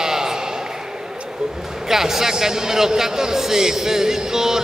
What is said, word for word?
casaca número catorce, Federico